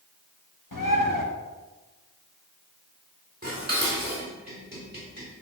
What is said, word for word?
(no speech)